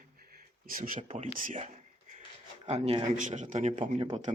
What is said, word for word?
i słyszę policję. A nie, myślę, że to nie po mnie, bo ten